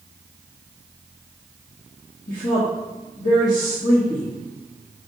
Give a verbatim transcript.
You felt very sleepy.